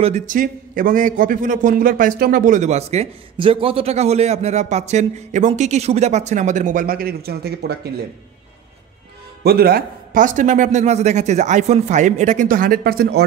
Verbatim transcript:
বলে দিচ্ছি এবং এই কপি ফোনের ফোনগুলোর প্রাইসটা আমরা বলে দেবো আজকে যে কত টাকা হলে আপনারা পাচ্ছেন এবং কী কী সুবিধা পাচ্ছেন আমাদের মোবাইল মার্কেট ইউটিউব চ্যানেল থেকে প্রোডাক্ট কিনলে। বন্ধুরা ফার্স্ট টাইম আমি আপনাদের মাঝে দেখাচ্ছি যে আইফোন ফাইভ, এটা কিন্তু হান্ড্রেড পার্সেন্ট